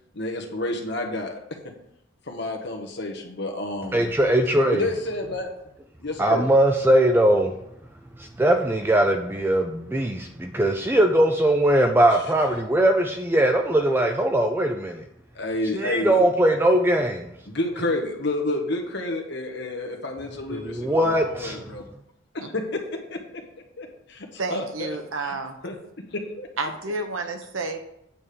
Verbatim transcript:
the inspiration I got from our conversation. But um, hey Trey, hey Trey. They said that. Yes, I must say though, Stephanie gotta be a beast because she'll go somewhere and buy a property wherever she at. I'm looking like, hold on, wait a minute. Hey, she hey, ain't gonna play no games. Good credit, look, look good credit and, and financial literacy. What? Thank you. Um, I did want to say